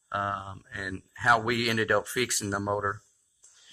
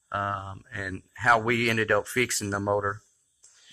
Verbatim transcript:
um, and how we ended up fixing the motor.